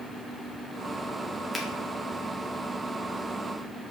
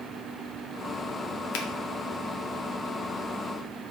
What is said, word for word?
(no speech)